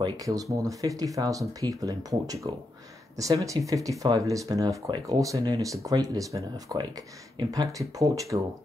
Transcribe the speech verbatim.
earthquake kills more than fifty thousand people in Portugal. The seventeen fifty-five Lisbon earthquake, also known as the Great Lisbon Earthquake, impacted Portugal